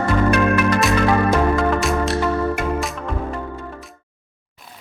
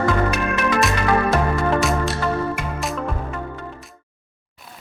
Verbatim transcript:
(no speech)